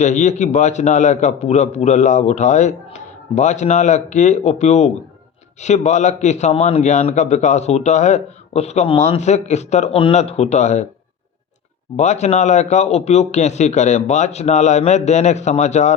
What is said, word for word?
चाहिए कि वाचनालय का पूरा पूरा लाभ उठाए। वाचनालय के उपयोग से बालक के सामान्य ज्ञान का विकास होता है, उसका मानसिक स्तर उन्नत होता है। वाचनालय का उपयोग कैसे करें? वाचनालय में दैनिक समाचार